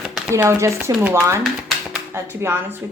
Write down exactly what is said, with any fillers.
you know, just to move on, uh, to be honest with